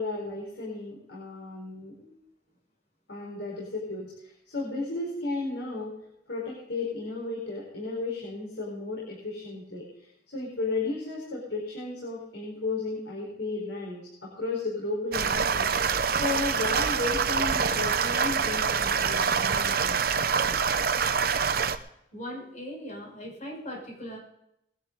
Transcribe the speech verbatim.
are listening um, on the disputes. So business can now protect their innovator innovations uh, more efficiently. So it reduces the frictions of enforcing I P rights across the global market. So while maintaining the performance-based advantages. One area I find particular